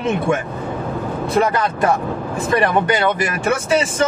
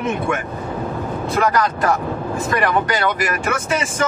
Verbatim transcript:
Comunque, sulla carta speriamo bene ovviamente lo stesso.